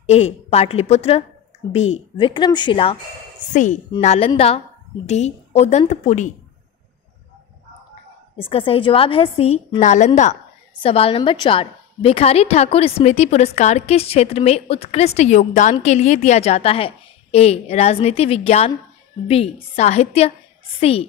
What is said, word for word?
ए Pataliputra, B Vikramshila, सी Nalanda, D Odantapuri. इसका सही जवाब है सी नालंदा। सवाल नंबर चार, भिखारी ठाकुर स्मृति पुरस्कार किस क्षेत्र में उत्कृष्ट योगदान के लिए दिया जाता है? ए राजनीति विज्ञान, बी साहित्य, सी